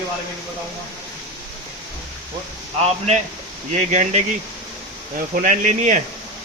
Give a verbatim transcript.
के बारे में भी बताऊंगा। आपने ये गेंडे की फिनाइल लेनी है,